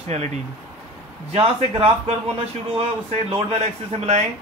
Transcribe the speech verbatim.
Functionality. जहाँ से graph curve होना शुरू हुआ उसे लोड वाले एक्सिस से मिलाएं।